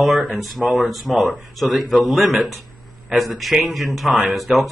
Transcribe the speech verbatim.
smaller and smaller and smaller. So the, the limit as the change in time, as delta